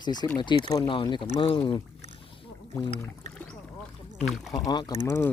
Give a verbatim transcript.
สี่สิบนาทีโทนนอนนี่กับมืออืมอืมพออ้อกับมือ